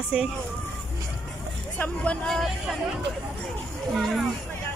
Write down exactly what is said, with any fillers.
Kasi? Isang buwan at isang linggo. Hmm.